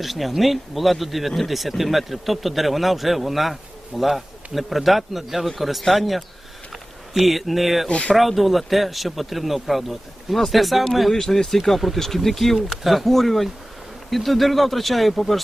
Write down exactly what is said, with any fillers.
Верхня гниль була до дев'ятдесят метрів, тобто деревина вже вона була непридатна для використання і не оправдувала те, що потрібно оправдувати. У нас те саме... екологічна стійка проти шкідників, так. захворювань. І деревина втрачає, по-перше,